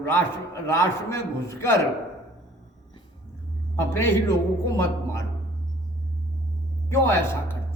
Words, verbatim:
राष्ट्र राष्ट्र में घुसकर अपने ही लोगों को मत मारो। क्यों ऐसा करते?